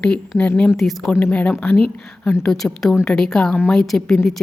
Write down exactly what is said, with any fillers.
నిర్ణయం తీసుకోండి మేడం అని అంటూ చెప్తూ ఉంటాడు. ఇక ఆ అమ్మాయి చెప్పింది